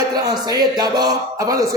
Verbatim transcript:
Être enseignés d'abord avant de se